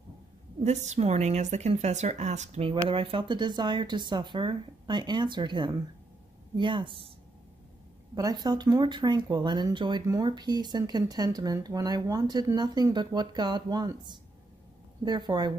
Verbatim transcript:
This morning, as the confessor asked me whether I felt the desire to suffer, I answered him, yes. But I felt more tranquil and enjoyed more peace and contentment when I wanted nothing but what God wants. Therefore I